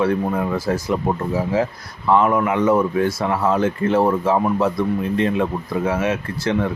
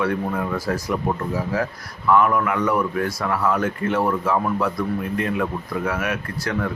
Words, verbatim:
பதிமூணு சைஸில் போட்டிருக்காங்க. ஹாலும் நல்ல ஒரு பெருசான ஹாலு, கீழே ஒரு காமன் பாத்ரூம் இண்டியனில் கொடுத்துருக்காங்க. கிச்சன் இருக்குது.